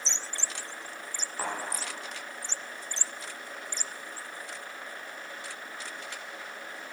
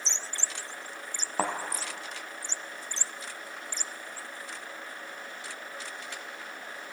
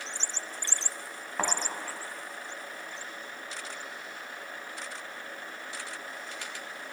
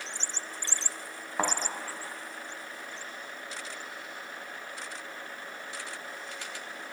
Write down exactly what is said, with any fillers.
(no speech)